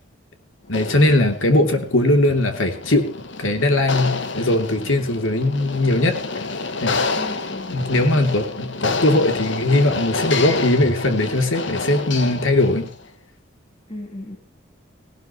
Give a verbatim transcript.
Đấy, cho nên là cái bộ phận cuối luôn luôn là phải chịu cái deadline dồn từ trên xuống dưới nhiều nhất. Đấy. Nếu mà có, có cơ hội thì hy vọng mình sẽ được góp ý về cái phần đấy cho sếp để sếp thay đổi.